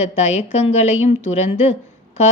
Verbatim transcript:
தயக்கங்களையும் துறந்து